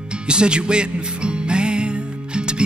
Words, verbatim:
You said you're waiting for me.